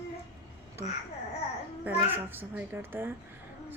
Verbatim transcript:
तो पहले साफ सफाई करते हैं।